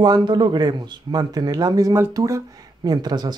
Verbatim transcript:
Cuando logremos mantener la misma altura mientras hacemos